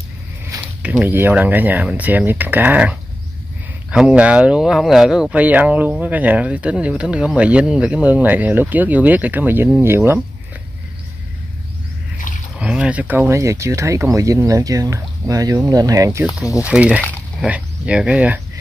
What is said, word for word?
Cái video đăng cả nhà mình xem với cá. Không ngờ luôn á, không ngờ có phi ăn luôn á cả nhà. Đi tính đi tính có mời dinh về cái mương này thì lúc trước vô biết thì có mời dinh nhiều lắm. Hai số câu nãy giờ chưa thấy có mời dinh nữa chứ. Ba vô lên hàng trước con cô phi đây. Rồi, giờ cái